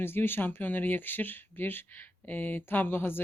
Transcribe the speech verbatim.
Gördüğünüz gibi şampiyonlara yakışır bir e, tablo hazır.